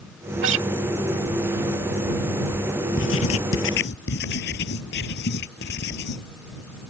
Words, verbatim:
(no speech)